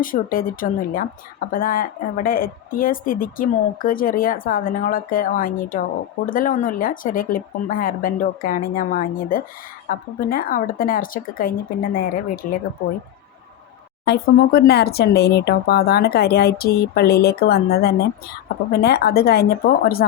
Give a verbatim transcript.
Shoot ചെയ്തിട്ടൊന്നുമില്ല. അപ്പോൾ അതാ ഇവിടെ എത്തിയ സ്ഥിതിക്ക് മോക്ക് ചെറിയ സാധനങ്ങളൊക്കെ വാങ്ങിയിട്ടോ, കൂടുതലൊന്നുമില്ല, ചെറിയ ക്ലിപ്പും ഹെയർ ബാൻഡും ഒക്കെയാണ് ഞാൻ വാങ്ങിയത്. അപ്പോൾ പിന്നെ അവിടുത്തെ നേർച്ചയൊക്കെ കഴിഞ്ഞ് പിന്നെ നേരെ വീട്ടിലേക്ക് പോയി. ഐഫമോക്ക് ഒരു നേർച്ച ഉണ്ടായിന് കേട്ടോ, അപ്പോൾ അതാണ് കാര്യമായിട്ട് ഈ പള്ളിയിലേക്ക് വന്നത് തന്നെ. അപ്പോൾ പിന്നെ അത് കഴിഞ്ഞപ്പോൾ ഒരു